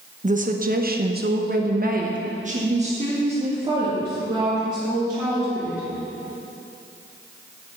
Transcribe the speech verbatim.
The suggestions already made should be studiously followed throughout his whole childhood.